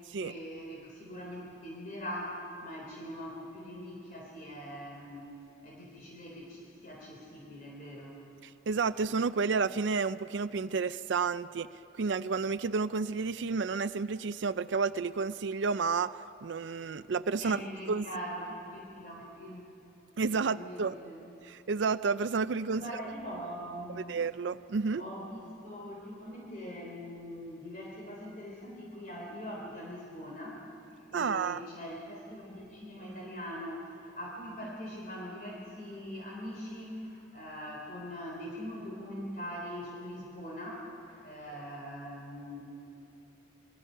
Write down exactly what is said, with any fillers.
Sì. che sicuramente tenderà, ma il cinema un po' più di nicchia sì, è, mh, è difficile che ci sia accessibile, è vero. Esatto, e sono quelli alla fine un pochino più interessanti. Quindi anche quando mi chiedono consigli di film non è semplicissimo perché a volte li consiglio, ma non- la persona a cui li consiglio... Dimenticato, ti dimentica un film, Esatto, giustamente. esatto, la persona a cui li consiglio Guarda, non può io vederlo. Mhm. ho visto ultimamente mh, diverse cose interessanti qui, a- io abito a Lisbona e Ah, c'è il Festival del Cinema Italiano a cui partecipano diversi amici eh, con dei film documentari su Lisbona. ehm,